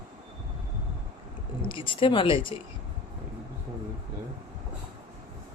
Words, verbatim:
గిచ్చితే మళ్ళీ చెయ్యి.